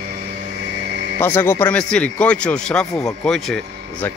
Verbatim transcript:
Па са го преместили. Кој ќе оштрафува, кој ќе